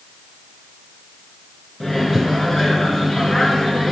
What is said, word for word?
(no speech)